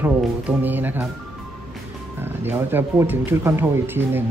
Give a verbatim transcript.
โทรตรงนี้นะครับเดี๋ยวจะพูดถึงชุดคอนโทรลอีกทีหนึ่ง